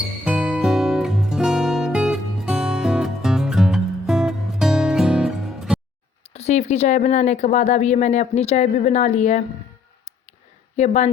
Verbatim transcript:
तो सीफ की चाय बनाने के बाद अब ये मैंने अपनी चाय भी बना ली है। ये बन